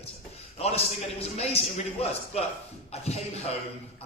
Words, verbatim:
Honestly, again, it was amazing, it really was. But I came home.